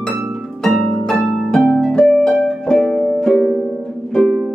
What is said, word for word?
(no speech)